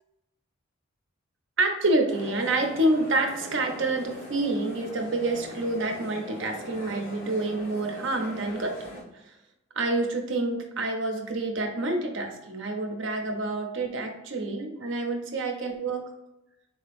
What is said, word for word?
Absolutely, and I think that scattered feeling is the biggest clue that multitasking might be doing more harm than good. I used to think I was great at multitasking. I would brag about it actually, and I would say I can work